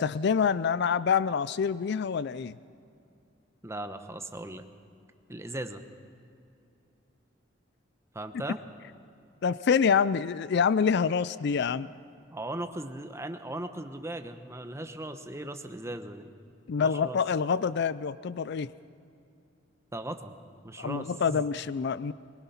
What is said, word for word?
استخدمها ان انا بعمل عصير بيها ولا ايه؟ لا لا خلاص هقول لك. الازازه. فهمتها؟ طب فين يا عم؟ يا عم ليها راس دي يا عم. عنق الز... عنق الزجاجه ما لهاش راس. ايه راس الازازه دي؟ ما الغطاء الغطا ده بيعتبر ايه؟ ده غطا مش راس. الغطا ده مش م...